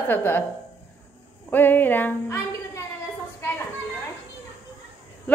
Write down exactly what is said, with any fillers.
आता ओए राम आंटी को चैनल सब्सक्राइब कर देना।